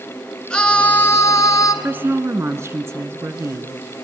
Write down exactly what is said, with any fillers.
Personal remonstrances were vain.